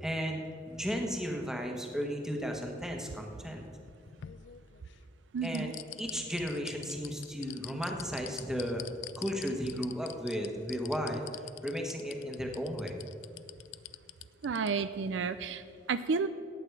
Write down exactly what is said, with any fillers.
And Gen Z revives early twenty tens content. And each generation seems to romanticize the culture they grew up with, with while remixing it in their own way. Right, you know, I feel